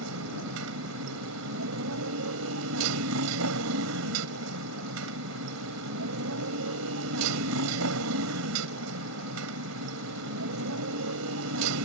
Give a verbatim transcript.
(no speech)